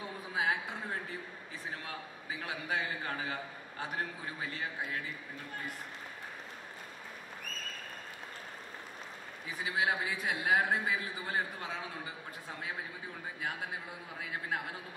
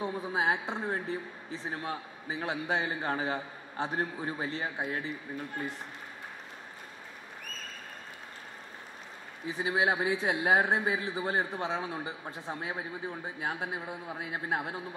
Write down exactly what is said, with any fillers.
Thomas എന്ന ആക്ടറിന് വേണ്ടിയും ഈ സിനിമ നിങ്ങൾ എന്തായാലും കാണുക. അതിനും ഒരു വലിയ കയ്യടി നിങ്ങൾ പ്ലീസ്. ഈ സിനിമയിൽ അഭിനയിച്ച എല്ലാവരുടെയും പേരിൽ ഇതുപോലെ എടുത്ത് പറയണമെന്നുണ്ട്. പക്ഷെ സമയപരിമിതി കൊണ്ട് ഞാൻ തന്നെ ഇവിടെ നിന്ന് പറഞ്ഞു കഴിഞ്ഞാൽ പിന്നെ അവനൊന്നും